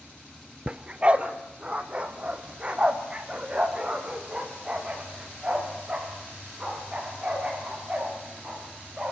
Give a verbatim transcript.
(no speech)